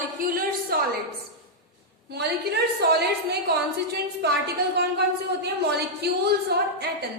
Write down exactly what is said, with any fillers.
Molecular solids, molecular solids में constituents particle कौन कौन से होते हैं? मॉलिक्यूल्स और एटम्स।